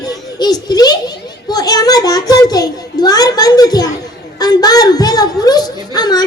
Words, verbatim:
સ્ત્રી એમાં દાખલ થઈ દ્વાર બંધ થયા અને બહાર ઉભેલો પુરુષ આ